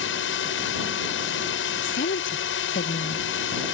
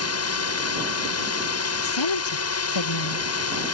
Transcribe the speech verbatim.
Seventy, said Mary.